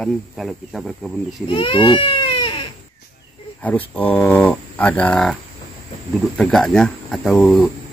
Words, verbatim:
Kalau kita berkebun di sini itu harus oh, ada duduk tegaknya atau